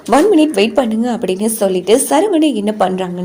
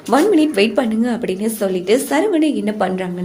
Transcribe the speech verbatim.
one minute wait பண்ணுங்க அப்படின்னு சொல்லிட்டு சரவணன் என்ன பண்றாங்க